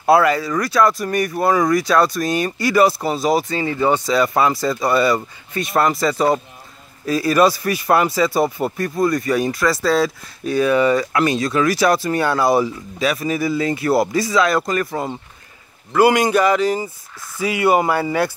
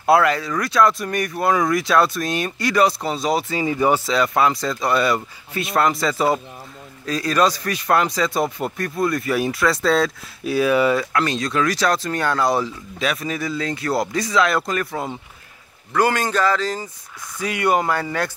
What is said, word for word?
All right, reach out to me if you want to reach out to him. He does consulting. He does uh, farm set, uh, fish farm setup. He, he does fish farm setup for people. If you're interested, uh, I mean, you can reach out to me and I'll definitely link you up. This is Ayokunle from Blooming Gardens. See you on my next